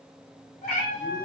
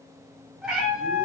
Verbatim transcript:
(no speech)